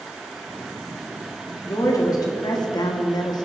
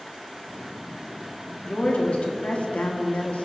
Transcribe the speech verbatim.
George was to press down the other